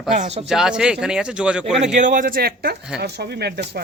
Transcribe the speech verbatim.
যা আছে এখানেই আছে, যোগাযোগ করুন। এখানে গেরোবাজ আছে একটা, আর সবই ম্যাড্রাস।